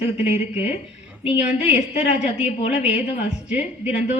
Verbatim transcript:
புத்தகத்தில் இருக்குது. நீங்கள் வந்து எஸ்தர் ராஜாத்தியை போல் வேதம் வாசித்து தினந்தோறும்